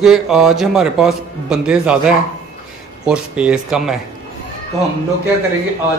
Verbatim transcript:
कि आज हमारे पास बंदे ज़्यादा हैं और स्पेस कम है, तो हम लोग क्या करेंगे, आज